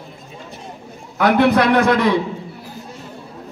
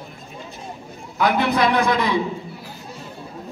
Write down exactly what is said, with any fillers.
अंतिम सामन्यासाठी